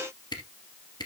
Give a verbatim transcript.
(no speech)